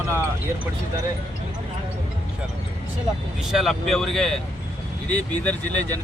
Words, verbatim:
ಏರ್ಪಡಿಸಿದ್ದಾರೆ. ವಿಶಾಲ್ ಅಪ್ಪಿ ಅವರಿಗೆ ಇಡೀ ಬೀದರ್ ಜಿಲ್ಲೆ ಜನ